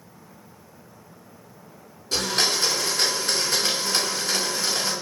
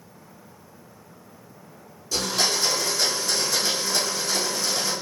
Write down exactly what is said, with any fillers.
(no speech)